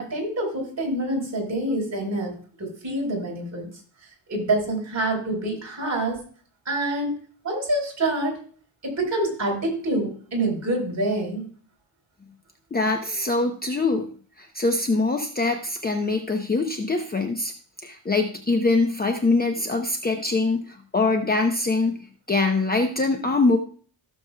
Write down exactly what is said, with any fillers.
ten to fifteen minutes a day is enough to feel the benefits. It doesn't have to be harsh, and once you start, it becomes addictive in a good way. That's so true. So small steps can make a huge difference. Like even five minutes of sketching or dancing can lighten our mood.